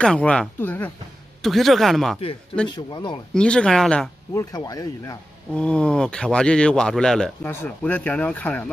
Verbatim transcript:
干活啊？都在这，都搁这干的吗？对，那修管道了。你是干啥的？我是开挖掘机的。哦，开挖掘机挖出来了。那是，我在电视上看了。